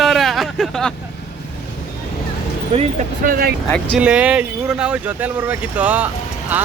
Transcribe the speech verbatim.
Actually ಇವರು ನಾವು ಜೊತೆಲಿ ಬರ್ಬೇಕಿತ್ತು.